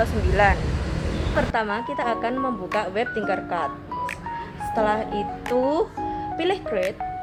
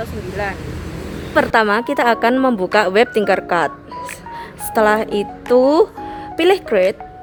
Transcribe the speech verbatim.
sembilan. Pertama kita akan membuka web Tinkercad. Setelah itu pilih create.